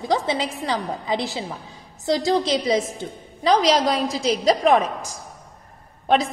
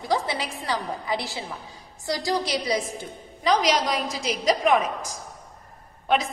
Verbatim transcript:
because the next number, addition one. So two k plus two. Now we are going to take the product. What is